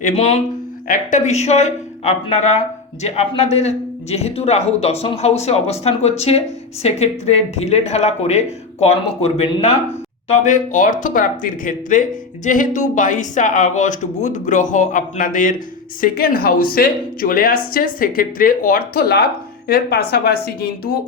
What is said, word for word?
এবং একটা বিষয় আপনারা যে আপনাদের যেহেতু রাহু দশম হাউসে অবস্থান করছে, সেক্ষেত্রে ঢিলে ঢালা করে কর্ম করবেন না। তবে অর্থপ্রাপ্তির ক্ষেত্রে যেহেতু বাইশে আগস্ট বুধ গ্রহ আপনাদের সেকেন্ড হাউসে চলে আসছে, সেক্ষেত্রে অর্থ লাভ এর পাশাপাশি কিন্তু